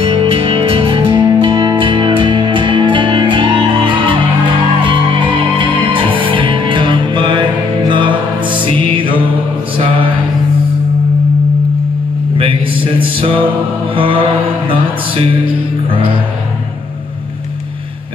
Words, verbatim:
Makes it so hard not to cry.